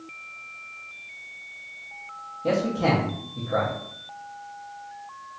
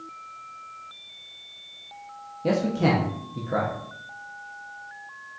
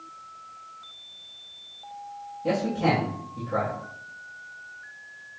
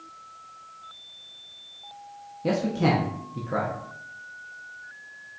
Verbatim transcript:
"Yes, we can," he cried.